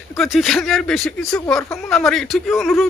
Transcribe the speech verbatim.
কোথেকে আমি আর বেশি কিছু করবো না, আমার এইটুকু অনুরোধ।